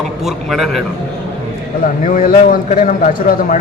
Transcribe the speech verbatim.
ನಮ್ಮ ಪೂರ್ಕ್ ಮಾಡ್ಯಾರ ಹೇಳ್ರಿ ಅಲ್ಲ ನೀವು ಎಲ್ಲ ಒಂದ್ ಕಡೆ ನಮ್ಗೆ ಆಶೀರ್ವಾದ ಮಾಡಿ